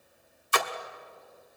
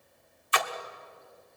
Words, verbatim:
(no speech)